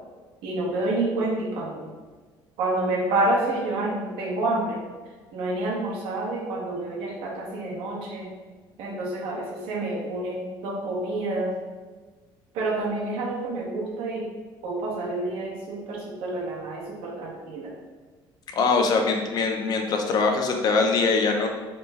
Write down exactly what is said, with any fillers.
y no me doy ni cuenta. Y cuando, cuando me paro así, yo, ay, tengo hambre, no he ni almorzado y cuando veo ya está casi de noche. Entonces a veces se me unen dos comidas, pero también es algo que me gusta y puedo pasar el día ahí súper, súper relajada y súper tranquila. Ah, o sea, mien- mien- mientras trabajas se te va el día y ya no.